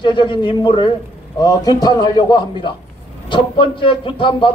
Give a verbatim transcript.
국제적인 임무를 어, 규탄하려고 합니다. 첫 번째 규탄 받